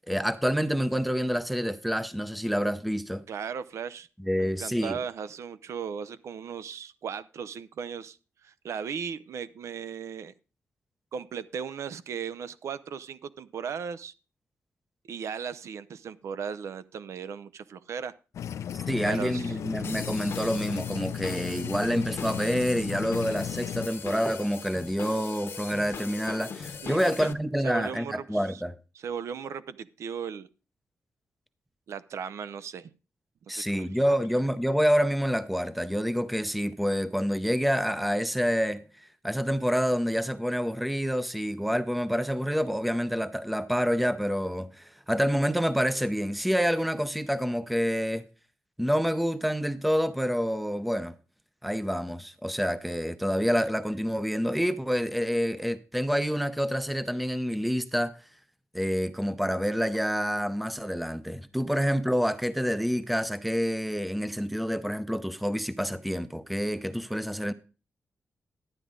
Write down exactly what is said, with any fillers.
Eh, actualmente me encuentro viendo la serie de Flash, no sé si la habrás visto. Claro, Flash, me Eh, sí, encantaba. Hace mucho, hace como unos cuatro o cinco años la vi, me, me completé unas que unas cuatro o cinco temporadas y ya las siguientes temporadas, la neta, me dieron mucha flojera. sí, Pero alguien me, me comentó lo mismo, como que igual la empezó a ver y ya luego de la sexta temporada como que le dio flojera de terminarla. Yo voy sí, actualmente en se la, volvió en muy, la rep- cuarta. se volvió muy repetitivo el, la trama, no sé, no sé qué Sí, opinas. yo, yo, me- yo voy ahora mismo en la cuarta. Yo digo que sí, pues cuando llegue a, a ese, a esa temporada donde ya se pone aburrido, si igual pues me parece aburrido, pues obviamente la, ta- la paro ya, pero hasta el momento me parece bien. Sí hay alguna cosita como que no me gustan del todo, pero bueno, ahí vamos. O sea que todavía la, la continúo viendo. Y pues eh, eh, eh, tengo ahí una que otra serie también en mi lista eh, como para verla ya más adelante. Tú, por ejemplo, ¿a qué te dedicas? ¿A qué, en el sentido de, por ejemplo, tus hobbies y pasatiempos? ¿Qué, qué tú sueles hacer?